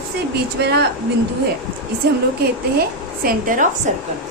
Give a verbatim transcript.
से बीच वाला बिंदु है इसे हम लोग कहते हैं सेंटर ऑफ सर्कल।